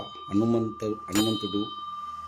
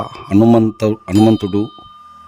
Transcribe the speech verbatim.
Hanumantha Hanumanthudu